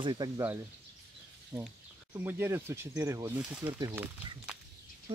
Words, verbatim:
і так далі. О. Тому деревцю чотири роки, ну четвертий год.